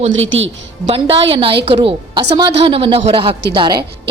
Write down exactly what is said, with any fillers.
ಒಂದು ರೀತಿ ಬಂಡಾಯ ನಾಯಕರು ಅಸಮಾಧಾನವನ್ನ ಹೊರಹಾಕ್ತಿದ್ದಾರೆ.